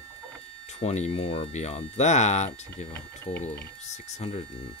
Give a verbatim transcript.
twenty more beyond that to give a total of six hundred